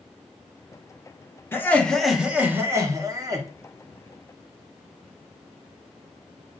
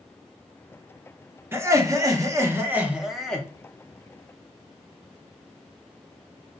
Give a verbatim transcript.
(no speech)